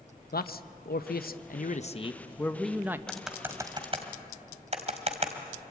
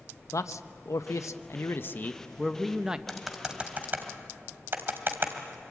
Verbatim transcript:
Thus, Orpheus and Eurydice were reunited.